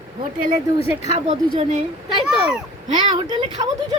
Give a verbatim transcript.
হোটেলে বসে খাবো দুজনে, তাই তো? হ্যাঁ, হোটেলে খাবো দুজনে।